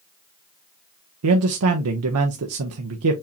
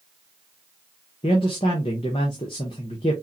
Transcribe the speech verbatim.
The understanding demands that something be given.